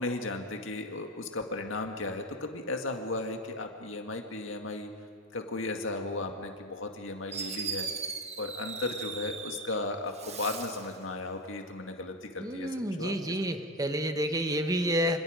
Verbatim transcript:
नहीं जानते कि उ उसका परिणाम क्या है। तो कभी ऐसा हुआ है कि आप ईएमआई पे ईएमआई का कोई ऐसा हो आपने कि बहुत ईएमआई ले ली है और अंतर जो है उसका आपको बाद में समझ में आया हो कि ये तो मैंने गलती कर दी, ऐसा हुँ, कुछ हुआ जी, आपके साथ? जी। कह लीजिए देखिए ये भी है